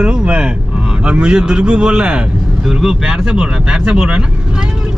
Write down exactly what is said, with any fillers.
मैं और मुझे दुर्गू बोलना है। दुर्गू प्यार से बोल रहा है, प्यार से बोल रहा है ना।